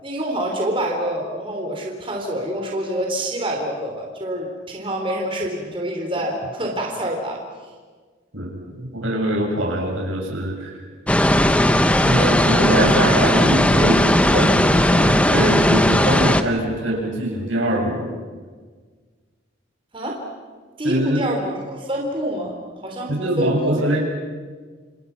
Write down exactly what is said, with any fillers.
一共好像九百个，然后我是探索一共收集了七百多个吧，就是平常没什么事情，就一直在打塞尔达。嗯，我感觉我有个跑来的，就是开始开始进行第二部。啊？第一部、第二部分部吗？好像不分部。